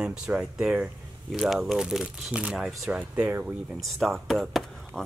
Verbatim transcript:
Lamps right there. You got a little bit of key knifes right there. We even stocked up